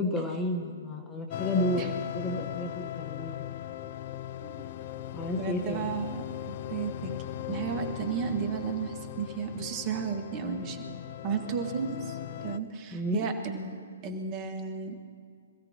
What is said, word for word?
gawin. Anak sila dua. Pero mereka الحاجة بقى التانية دي بقى اللي أنا حسيتني فيها. بصي الصراحة عجبتني أول مش عملت توفلز تمام. هي ال ال